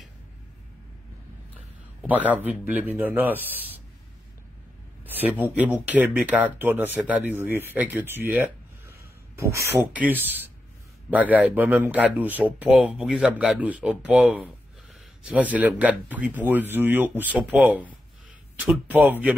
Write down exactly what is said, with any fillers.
Ou pas qu'à vite blâmer nanos. C'est pour et pour Québec caractère dans cet état fait que tu es pour focus bagay. Moi même cadeau sont pauvres, pour qui ça me cadeau sont pauvres. C'est pas c'est les gars de prix produit ou sont pauvres. Tout pauvre